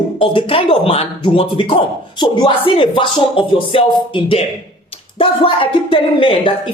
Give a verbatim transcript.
of the kind of man you want to become. So you are seeing a version of yourself in them. That's why I keep telling men that if